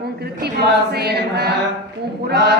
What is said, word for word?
ओम कृत्तिवासे नमः।